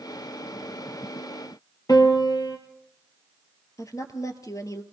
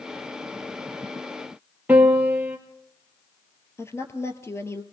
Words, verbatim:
I've not left you any